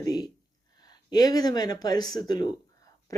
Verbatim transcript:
ఏ విధమైన పరిస్థితులు